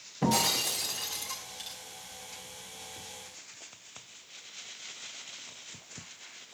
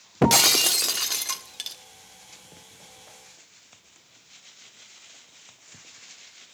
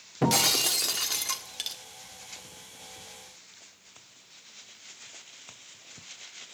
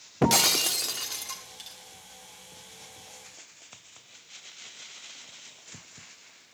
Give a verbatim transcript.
(no speech)